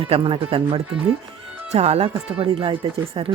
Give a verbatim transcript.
మనకు కనబడుతుంది. చాలా కష్టపడి ఇలా అయితే చేశారు.